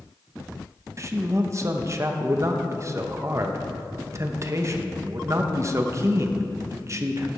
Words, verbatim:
If she loved some chap who would not be so hard, temptation would not be so keen. She'd